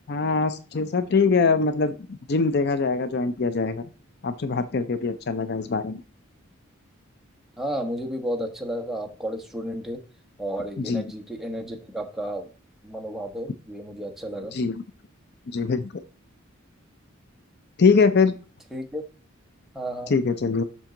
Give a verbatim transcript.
हाँ ठीक- सब ठीक है, मतलब जिम देखा जाएगा, ज्वाइन किया जाएगा। आपसे बात करके भी अच्छा लगा इस बारे में। हाँ, मुझे भी बहुत अच्छा लगा। आप कॉलेज स्टूडेंट है और एक जी एनर्जी एनर्जेटिक आपका मनोभाव है, ये मुझे अच्छा लगा। जी जी बिल्कुल। ठीक है फिर। ठीक है। हाँ हाँ। ठीक है चलिए।